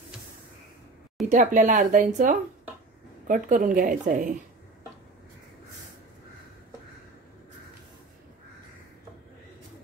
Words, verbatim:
इथे आपल्याला अर्धा इंच कट करून घ्यायचं आहे।